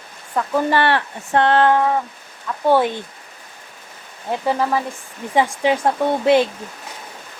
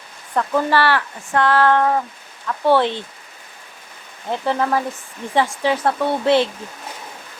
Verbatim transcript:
sa kuna, sa apoy. Ito naman is disaster sa tubig.